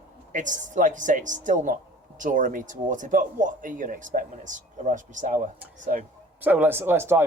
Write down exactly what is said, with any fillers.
it's like you say, it's still not drawing me towards it. But what are you going to expect when it's a raspberry sour? So, so let's let's dive